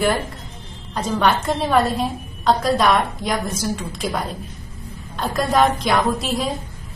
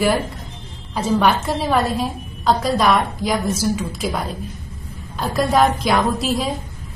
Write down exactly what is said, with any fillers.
आज हम बात करने वाले हैं अक्ल दाढ़ या विजडम टूथ के बारे में। अक्ल दाढ़ क्या होती है,